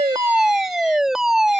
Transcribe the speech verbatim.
(no speech)